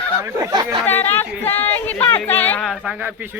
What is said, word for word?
सांगा पिशवी